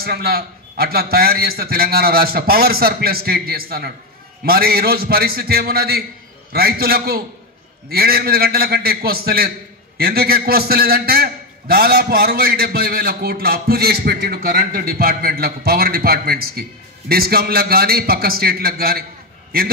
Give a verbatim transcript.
రాష్ట్రంలో అట్లా తయారు చేస్తే తెలంగాణ రాష్ట్ర పవర్ సర్ప్లస్ స్టేట్ చేస్తున్నాడు. మరి ఈరోజు పరిస్థితి ఏమున్నది? రైతులకు ఏడెనిమిది గంటల కంటే ఎక్కువ వస్తలేదు. ఎందుకు ఎక్కువ వస్తలేదంటే దాదాపు అరవై డెబ్బై వేల కోట్ల అప్పు చేసి పెట్టిండు కరెంటు డిపార్ట్మెంట్లకు, పవర్ డిపార్ట్మెంట్స్కి, డిస్కామ్లకు కానీ పక్క స్టేట్లకు కానీ.